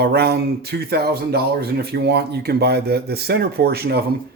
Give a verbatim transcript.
around two thousand dollars. And if you want, you can buy the, the center portion of them